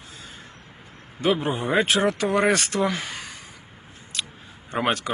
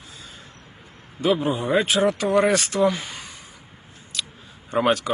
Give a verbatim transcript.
Доброго вечора, товариство. Громадська